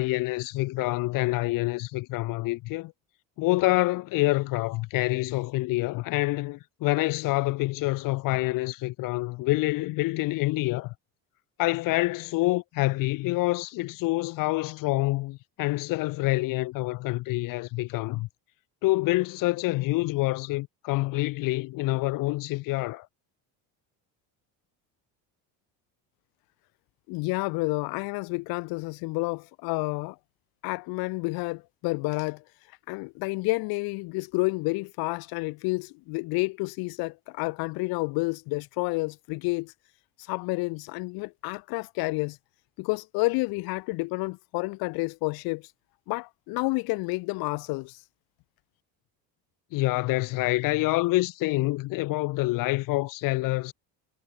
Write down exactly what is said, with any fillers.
N S Vikrant and I N S Vikramaditya. Both are aircraft carriers of India. And when I saw the pictures of I N S Vikrant built in, built in India, I felt so happy because it shows how strong and self reliant our country has become to build such a huge warship completely in our own shipyard. Yeah, brother. I N S Vikrant is a symbol of uh, Atman Bihar Bharat, and the Indian Navy is growing very fast, and it feels v- great to see that our country now builds destroyers, frigates, submarines, and even aircraft carriers. Because earlier we had to depend on foreign countries for ships, but now we can make them ourselves. Yeah, that's right. I always think about the life of sailors